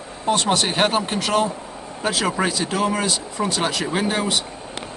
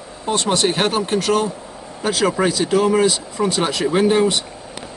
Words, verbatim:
automatic headlamp control, electric operated dormers, front electric windows,